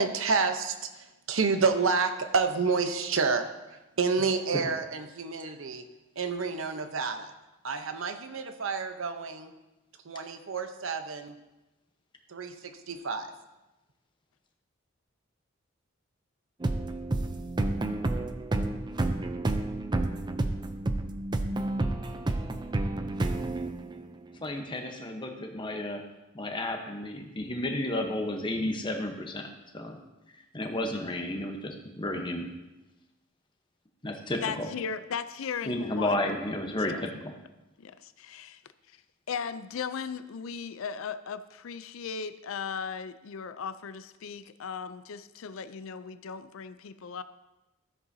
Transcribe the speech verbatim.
attest to the lack of moisture in the air and humidity in Reno, Nevada. I have my humidifier going twenty-four seven, three sixty-five. Playing tennis, and I looked at my uh, my app, and the, the humidity level was eighty-seven percent. So, and it wasn't raining; it was just very humid. That's typical. That's here. That's here in, in Hawaii. Hawaii. It was very typical. Yes. And Dylan, we uh, appreciate uh, your offer to speak. Um, just to let you know, we don't bring people up